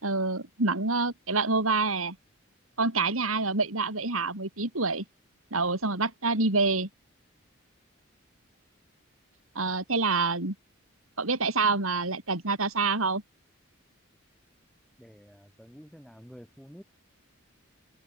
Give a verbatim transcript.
Ờ, mắng, ơ, cái bạn mobile này: "Con cái nhà ai mà bậy bạ vậy hả? Mới tí tuổi." Đầu xong rồi bắt, a, đi về. Ờ, thế là cậu biết tại sao mà lại cần Natasha không? Để, à, gần gũi xem nào, người phụ nữ